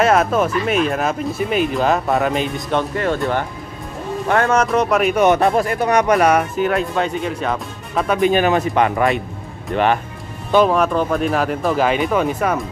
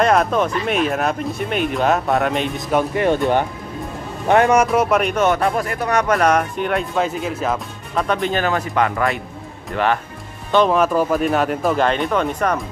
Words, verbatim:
Kaya to, si May, hanapin niyo si May, di ba? Para may discount kayo, di ba? Para mga tropa rito. Tapos ito nga pala, si Rides Bicycle Shop, katabi niya naman si Pan Ride, di ba? To, mga tropa din natin to, gaya nito ni Sam.